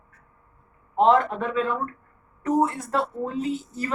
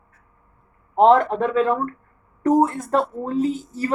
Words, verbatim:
or other way around, two is the only even